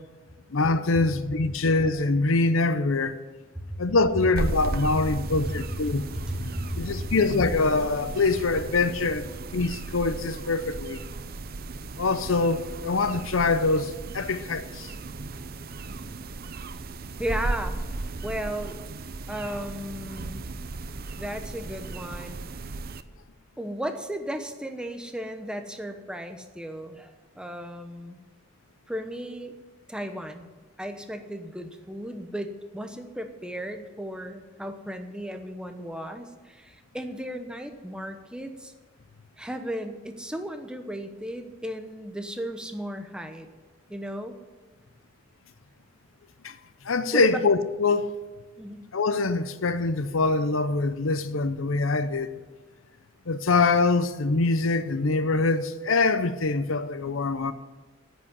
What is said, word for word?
Mountains, beaches, and green everywhere. I'd love to learn about Maori culture too. It just feels like a place where adventure and peace coexist perfectly. Also, I want to try those epic hikes. Yeah, well, um, that's a good one. What's a destination that surprised you? Um, for me, Taiwan. I expected good food, but wasn't prepared for how friendly everyone was. And their night markets, heaven, it's so underrated and deserves more hype, you know? I'd What say about? Portugal. Mhm. I wasn't expecting to fall in love with Lisbon the way I did. The tiles, the music, the neighborhoods, everything felt like a warm hug.